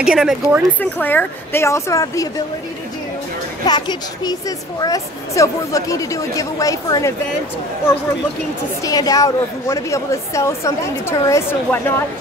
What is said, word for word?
Again, I'm at Gordon Sinclair. They also have the ability to do packaged pieces for us. So if we're looking to do a giveaway for an event, or we're looking to stand out, or if we want to be able to sell something to tourists or whatnot,